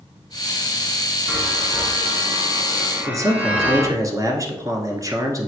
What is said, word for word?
In some things nature has lavished upon them charms and